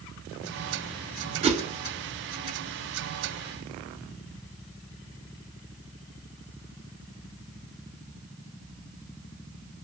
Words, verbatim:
(no speech)